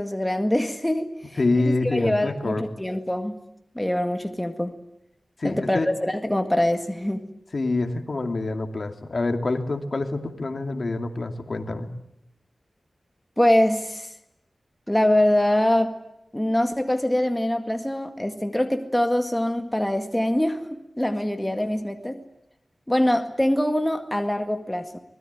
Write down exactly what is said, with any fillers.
grandes. Entonces Sí, sí va a sí, es llevar mucho récord. tiempo. Va a llevar mucho tiempo. Sí, Tanto para el ese, restaurante como para ese. sí, ese es como el mediano plazo. A ver, ¿cuáles, tu- cuáles son tus planes del mediano plazo? Cuéntame. Pues la verdad, no sé cuál sería de mediano plazo. Este, creo que todos son para este año, la mayoría de mis metas. Bueno, tengo uno a largo plazo.